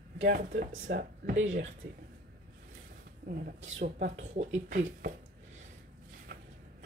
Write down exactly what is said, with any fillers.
garde sa légèreté. Voilà, qu'il ne soit pas trop épais.